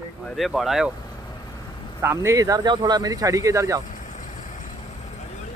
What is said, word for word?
अरे बड़ा है वो। सामने इधर जाओ थोड़ा, मेरी छड़ी के इधर जाओ।